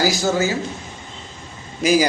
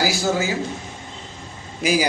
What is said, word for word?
ஐஸ்வர்யம் நீங்கள்